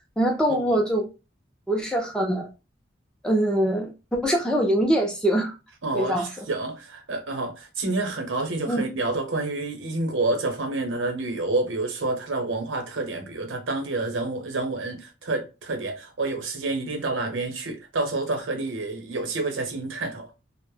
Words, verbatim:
反正动物就不是很，嗯，不是很有营业性，可以这哦，样说。行，呃，哦，今天很高兴就可以嗯聊到关于英国这方面的旅游，比如说它的文化特点，比如它当地的人文人文特特点。我有时间一定到那边去，到时候再和你有机会再进行探讨。